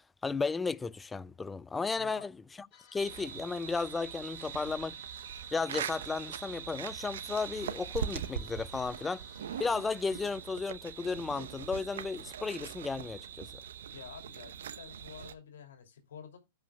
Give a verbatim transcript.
Hani benim de kötü şu an durumum. Ama yani ben şu an keyfi hemen biraz daha kendimi toparlamak, biraz cesaretlendirsem yaparım. Ama şu an bu sıralar bir okulum bitmek üzere falan filan. Biraz daha geziyorum, tozuyorum, takılıyorum mantığında. O yüzden bir spora gidesim gelmiyor açıkçası. Ya abi gerçekten bu arada bir de hani sporda